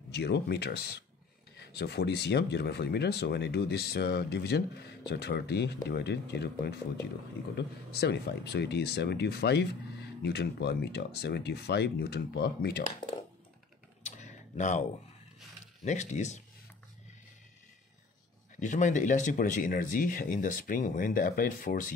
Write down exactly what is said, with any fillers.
zero meters. So forty centimeters, zero point four zero meters. So when I do this uh, division, so thirty divided zero point four zero equal to seventy-five. So it is seventy-five Newton per meter. seventy-five Newton per meter. Now, next is determine the elastic potential energy in the spring when the applied force